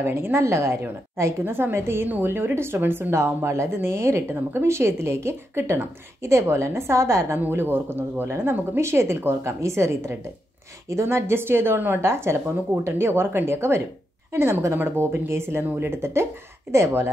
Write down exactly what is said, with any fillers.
വേണമെങ്കിൽ നല്ല കാര്യമാണ്. തയ്ക്കുന്ന സമയത്ത് ഈ നൂലിന് ഒരു ഡിസ്റ്റർബൻസ് ഉണ്ടാവാൻ പാടില്ല. ഇത് നേരിട്ട് നമുക്ക് മിഷ്യത്തിലേക്ക് കിട്ടണം. ഇതേപോലെ തന്നെ സാധാരണ നൂല് കോർക്കുന്നത് പോലെ തന്നെ നമുക്ക് മിഷ്യത്തിൽ കോർക്കാം ഈ സെറി ത്രെഡ്. ഇതൊന്ന് അഡ്ജസ്റ്റ് ചെയ്തോളണോട്ടാ, ചിലപ്പോൾ ഒന്ന് കൂട്ടണ്ടിയോ കുറക്കണ്ടിയോ ഒക്കെ വരും. ഇനി നമുക്ക് നമ്മുടെ ബോബിൻ കേസിലെ നൂലെടുത്തിട്ട് ഇതേപോലെ